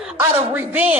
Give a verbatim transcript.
out of revenge.